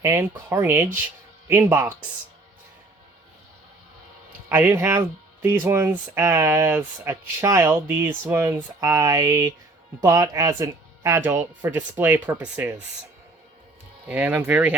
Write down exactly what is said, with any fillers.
and Carnage inbox. I didn't have these ones as a child. These ones I bought as an adult for display purposes. And I'm very happy.